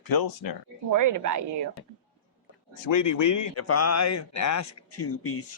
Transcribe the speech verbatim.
Pilsner. Worried about you. Sweetie Weetie, if I ask to be